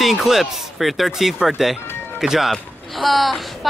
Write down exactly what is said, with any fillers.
fifteen clips for your thirteenth birthday. Good job. Uh,